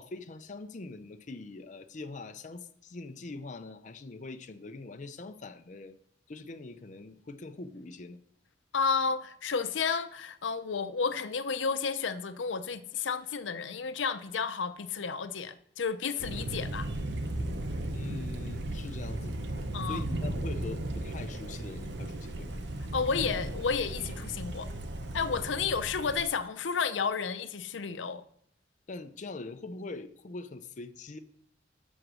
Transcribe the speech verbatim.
非常相近的，你们可以呃计划相似近的计划呢，还是你会选择跟你完全相反的人，就是跟你可能会更互补一些呢？啊，首先，呃，我我肯定会优先选择跟我最相近的人，因为这样比较好彼此了解，就是彼此理解吧。嗯，是这样子的，所以你嗯，一般不会和不太熟悉的人一块出行，对吗？哦，我也我也一起出行过。哎，我曾经有试过在小红书上摇人一起去旅游。但这样的人会不会会不会很随机？